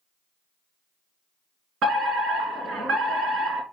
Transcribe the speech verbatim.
(no speech)